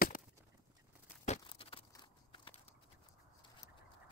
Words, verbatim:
(no speech)